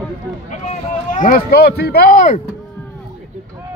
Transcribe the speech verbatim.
Let's go, T-Bird!